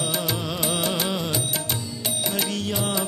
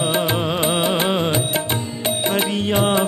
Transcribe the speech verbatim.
हरिया